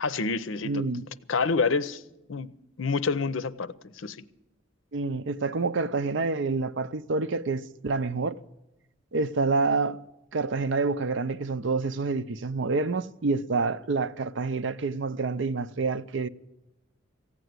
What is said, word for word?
Ah, sí, sí, sí. to- Y Cada lugar es un- muchos mundos aparte, eso sí. y está como Cartagena en la parte histórica, que es la mejor. Está la Cartagena de Boca Grande, que son todos esos edificios modernos. Y está la Cartagena, que es más grande y más real, que